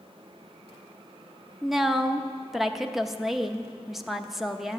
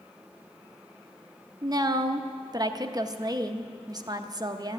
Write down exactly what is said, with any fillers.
No, but I could go sleighing, responded Sylvia.